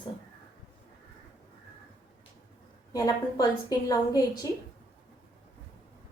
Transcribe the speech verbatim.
याला पण pulse pin लावून घ्यायची.